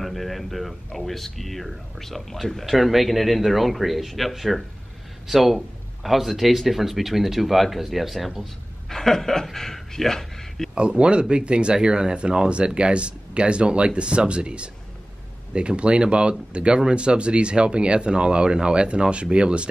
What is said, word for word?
it into a whiskey or, or something like to that. Turn making it into their own creation. Yep. Sure. So how's the taste difference between the two vodkas? Do you have samples? Yeah. Uh, one of the big things I hear on ethanol is that guys guys don't like the subsidies. They complain about the government subsidies helping ethanol out and how ethanol should be able to